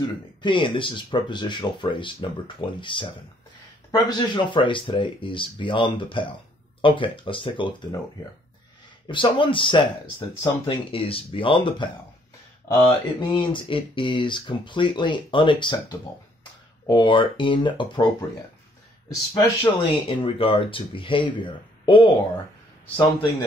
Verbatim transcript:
pseudonym. P, and this is prepositional phrase number twenty-seven. The prepositional phrase today is beyond the pale. Okay, let's take a look at the note here. If someone says that something is beyond the pale, uh, it means it is completely unacceptable or inappropriate, especially in regard to behavior or something that